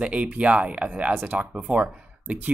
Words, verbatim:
the A P I, as, as I talked before, the Q